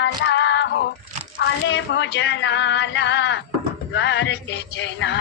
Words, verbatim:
आले भोजनाला द्वारकेचे ना